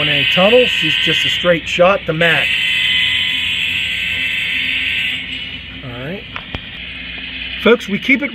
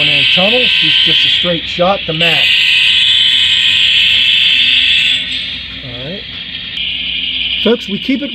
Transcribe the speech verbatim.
And tunnels, it's just a straight shot to max. All right. Folks, we keep it